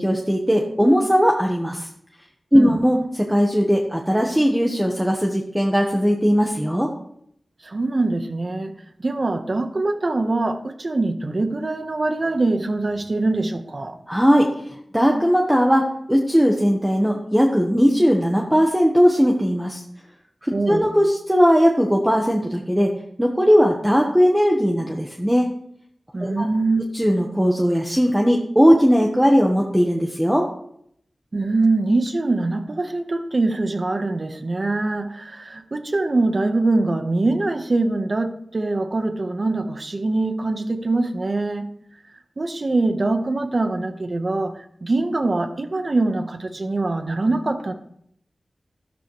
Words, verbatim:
響していて重さはあります。今うん。も世界中で新しい粒子を探す実験が続いていますよ。そうなんですね。では、ダークマターは宇宙にどれぐらいの割合で存在しているんでしょうか？はい。ダークマターは宇宙全体の約にじゅうななパーセントを占めています。普通のお物質は約ごパーセントだけで、残りはダークエネルギーなどですね。こうーれがん。宇宙の構造や進化に大きな役割を持っているんですよ。うーん、にじゅうななパーセントっていう数字があるんですね。宇宙の大部分が見えない成分だってわかるとなんだか不思議に感じてきますね。もしダークマターがなければ銀河は今のような形にはならなかった